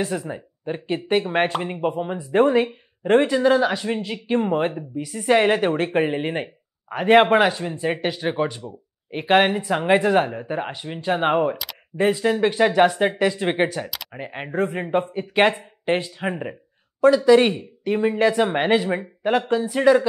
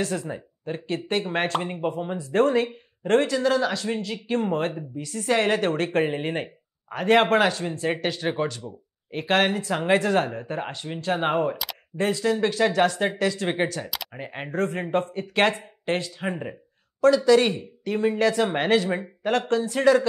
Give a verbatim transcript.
नाही तर कित्येक मॅच विनिंग परफॉर्मन्स देऊनही रविचंद्रन अश्विनची किंमत बीसीसीआयला तेवढी कळलेली नाही. आधी आपण अश्विनचे टेस्ट रेकॉर्ड्स बघू. एका लाईनीत सांगायचं झालं तर अश्विनच्या नावावर डेल स्टेनपेक्षा जास्त टेस्ट विकेट्स आहेत आणि अँड्रू फ्लिंटॉफ इतक्याच टेस्ट हंड्रेड. पण तरीही टीम इंडियाचं मॅनेजमेंट त्याला कन्सिडर